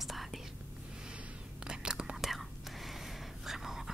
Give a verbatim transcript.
ça et même de commentaires. Hein. Vraiment, euh,